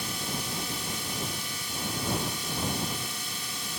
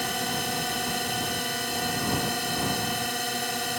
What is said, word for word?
(no speech)